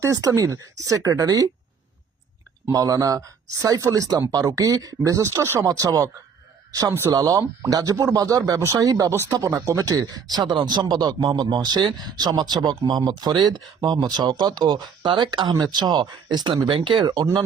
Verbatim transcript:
জামায়াতে ইসলামীর সেক্রেটারি মাওলানা সাইফুল ইসলাম ফারুকী, বিশিষ্ট সমাজসেবক শামসুল আলম, গাজীপুর বাজার ব্যবসায়ী ব্যবস্থাপনা কমিটির সাধারণ সম্পাদক মোহাম্মদ মহসিন, সমাজসেবক মোহাম্মদ ফরিদ, মোহাম্মদ শওকত ও তারেক আহমেদ সহ ইসলামী ব্যাংকের অন্যান্য